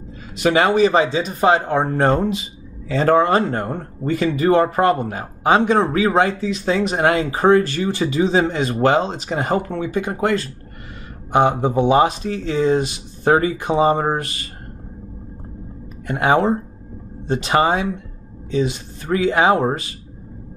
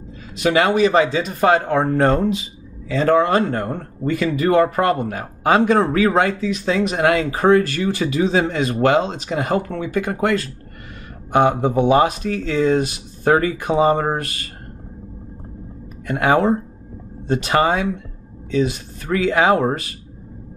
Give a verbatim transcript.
So now we have identified our knowns and our unknown. We can do our problem now. I'm going to rewrite these things, and I encourage you to do them as well. It's going to help when we pick an equation. Uh, the velocity is thirty kilometers an hour. The time is three hours.